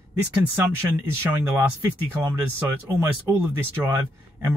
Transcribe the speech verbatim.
This consumption is showing the last fifty kilometers, so it's almost all of this drive, and